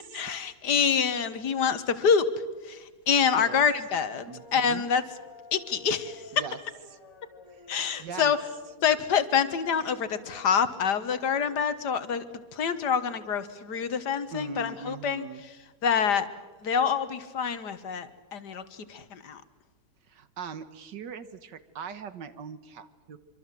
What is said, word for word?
and he wants to poop in our garden beds, and that's icky. Yes. Yes. So, so I put fencing down over the top of the garden bed, so the, the plants are all going to grow through the fencing, mm-hmm. but I'm hoping that they'll all be fine with it, and it'll keep him out. Um, here is the trick. I have my own cat poop